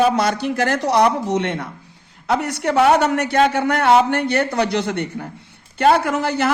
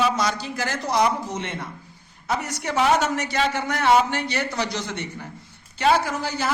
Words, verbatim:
आप मार्किंग करें तो आप भूलें ना। अब इसके बाद हमने क्या करना है, आपने ये तवज्जो से देखना है। क्या करूंगा, यहाँ